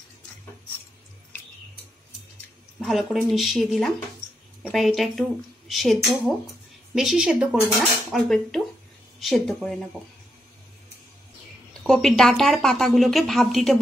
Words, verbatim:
ভালো করে মিশিয়ে দিলাম। এবার এটা একটু সেদ্ধ হোক, বেশি সেদ্ধ করব না, অল্প একটু সেদ্ধ করে নেব। কপির ডাঁটা আর পাতাগুলোকে ভাপ দিতে